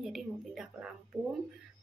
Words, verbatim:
jadi mau pindah ke Lampung.